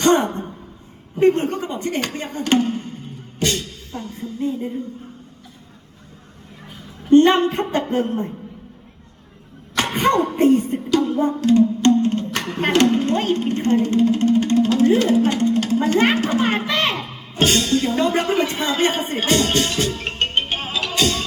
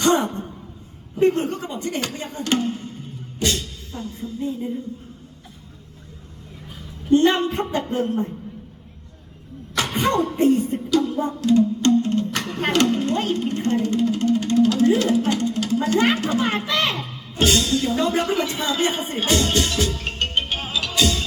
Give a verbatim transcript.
ฆ่ามันนี่มือก็กระบอกฉันเองพะยะค่ะฟังคำแม่นะลูกนำทัพตะเกิงใหม่เข้าตีศึกอังวะการหัวอิปิคารีเอาเลือดมันมันล้างกระบาดแม่ยอมรับด้วยบัญชาพะยะค่ะเสด็จแม่